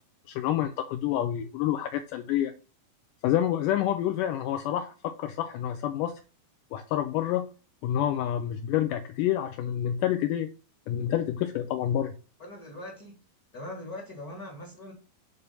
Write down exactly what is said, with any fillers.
مش إن هم ينتقدوه أو يقولوا له حاجات سلبية. فزي ما زي ما هو بيقول فعلًا، هو صلاح فكّر صح إن هو ساب مصر واحترف برّه، وإن هو ما مش بيرجع كتير عشان الmentality ديّة، الmentality بتفرق طبعًا برّه. فأنا دلوقتي لو أنا دلوقتي لو أنا مثلًا